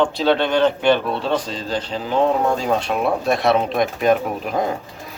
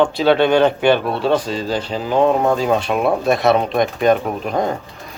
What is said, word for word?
সব চিলা টাইপের এক পেয়ার কবুতর আছে, যে দেখেন নর মাদি মাশাআল্লাহ দেখার মতো এক পেয়ার কবুতর। হ্যাঁ,